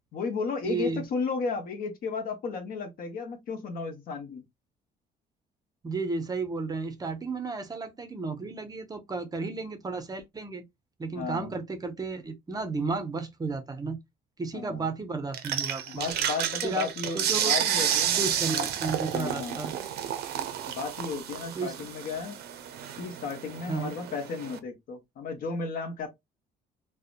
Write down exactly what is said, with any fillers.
वही बोलो, एक एज तक जी सुन लोगे आप, एक एज के बाद आपको लगने लगता है कि यार मैं क्यों सुन रहा हूँ इस इंसान की। जी जी सही बोल रहे हैं। स्टार्टिंग में ना ऐसा लगता है कि नौकरी लगी है तो अब कर, कर ही लेंगे, थोड़ा सह लेंगे। लेकिन काम हाँ करते करते इतना दिमाग बस्ट हो जाता है ना, किसी का हाँ। बात ही बर्दाश्त नहीं होगा आपको। बात बात पता है, फिर आप बात ये सोचोगे बात ये होती है ना, चूज करना दूसरा रास्ता। बात ये होती है ना, तो इस- स्टार्टिंग में क्या है कि स्टार्टिंग में हाँ हमारे पास पैसे नहीं होते, एक तो हमें जो मिल रहा है हम कर